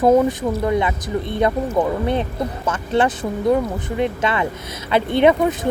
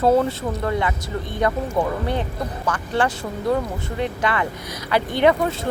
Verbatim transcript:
ভীষণ সুন্দর লাগছিল। এইরকম গরমে একদম পাতলা সুন্দর মসুরের ডাল আর এরকম